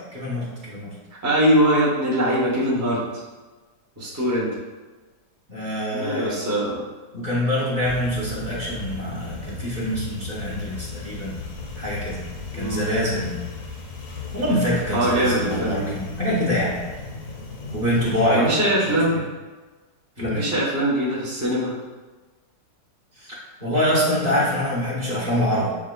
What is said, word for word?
كيفن هارت كيفن هارت ايوه يا ابن اللعيبه، كيفن هارت اسطوري انت. آه بس وكان برضه بيعمل مسلسلات اكشن مع، كان في فيلم اسمه سنة اندريس تقريبا حاجه كده، كان زلازل والله ما فاكر، كان زلازل حاجه كده يعني، وبنته ضاعت. مفيش اي افلام مفيش اي افلام جديده في السينما؟ والله يا اسطى انت عارف ان انا ما بحبش الافلام العربي.